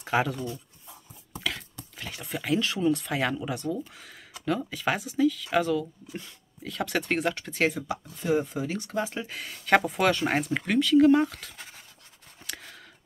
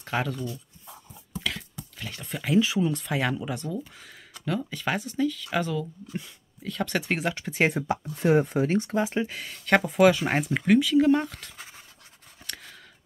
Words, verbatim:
Gerade so, vielleicht auch für Einschulungsfeiern oder so. Ne? Ich weiß es nicht. Also ich habe es jetzt, wie gesagt, speziell für, für, für Dings gebastelt. Ich habe auch vorher schon eins mit Blümchen gemacht.